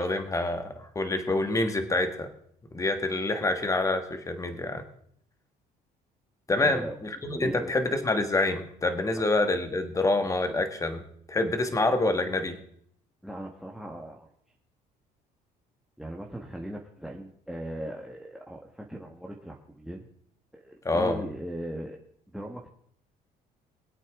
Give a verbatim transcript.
بستخدمها كل شويه، والميمز بتاعتها ديت اللي احنا عايشين على السوشيال ميديا يعني. تمام. انت بتحب تسمع للزعيم. طب بالنسبه بقى للدراما والاكشن، تحب تسمع عربي ولا اجنبي؟ لا انا بصراحه يعني مثلا خلينا في الزعيم. آه، آه، فاكر عمارة يعقوبيان. دي اه. آه، دراما